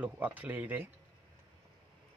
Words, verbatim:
lục ọt lì đấy